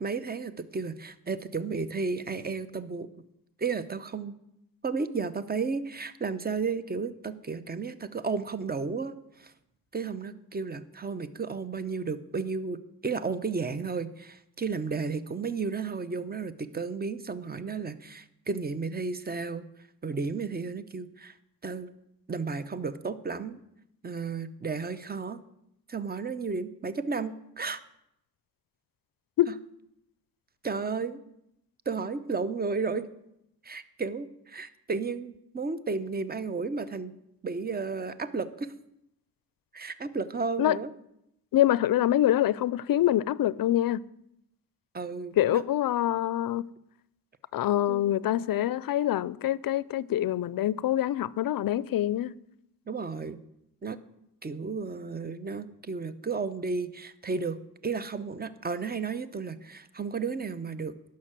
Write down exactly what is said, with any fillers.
mấy tháng rồi tao kêu là để tao chuẩn bị thi ai eo, tao buộc ý là tao không có biết giờ tao phải làm sao, chứ kiểu tao kiểu cảm giác tao cứ ôn không đủ á. Cái hôm nó kêu là thôi mày cứ ôn bao nhiêu được bao nhiêu, ý là ôn cái dạng thôi, chứ làm đề thì cũng bấy nhiêu đó thôi, vô đó rồi tùy cơ ứng biến. Xong hỏi nó là kinh nghiệm mày thi sao, rồi điểm mày thi, nó kêu tao làm bài không được tốt lắm, ờ, đề hơi khó. Xong hỏi nó nhiêu điểm, bảy chấm năm. Trời ơi, tôi hỏi lộn người rồi, kiểu tự nhiên muốn tìm niềm an ủi mà thành bị ờ, áp lực áp lực hơn Nó nữa. nhưng mà thực ra là mấy người đó lại không khiến mình áp lực đâu nha. Ừ Kiểu nó ờ, ờ, người ta sẽ thấy là cái cái cái chuyện mà mình đang cố gắng học nó rất là đáng khen á. đúng rồi, nó kiểu ờ, nó kêu là cứ ôn đi thì được, ý là không, nó ờ nó hay nói với tôi là không có đứa nào mà được